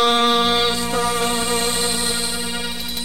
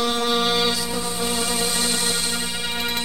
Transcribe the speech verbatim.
(no speech)